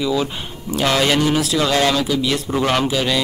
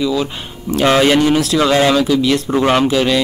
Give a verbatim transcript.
और या यूनिवर्सिटी वगैरह में कोई बी एस प्रोग्राम कर रहे हैं